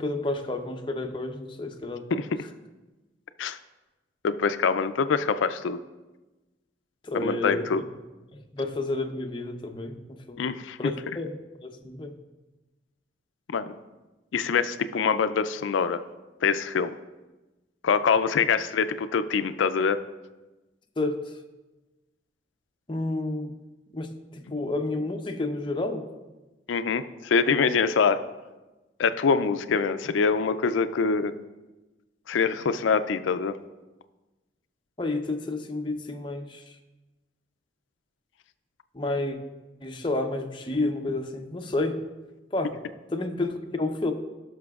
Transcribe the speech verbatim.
Pedro Pascal com os caracóis, não sei se calhar. Pedro Pascal, mano. Pedro Pascal faz tudo. Vai matar em tudo. Vai fazer a minha vida também. Um filme. Parece bem. Parece bem. Mano, e se tivesse tipo uma banda sonora para esse filme? Qual, qual você acha que seria tipo o teu time, estás a ver? Certo. Hum, mas tipo, a minha música no geral? Uhum. Seria, imagina, sei lá, a tua música mesmo. Seria uma coisa que, que seria relacionada a ti, estás a ver? Ah, ia ter de ser assim um beat assim mais. mais. sei lá, mais mexido, uma coisa assim. Não sei. Pá, também depende do que é o filme.